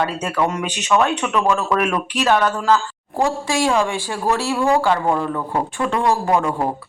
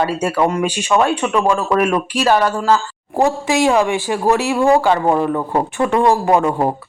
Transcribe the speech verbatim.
বাড়িতে কম বেশি সবাই ছোট বড় করে লক্ষ্মীর আরাধনা করতেই হবে, সে গরিব হোক আর বড় লোক হোক, ছোট হোক বড় হোক।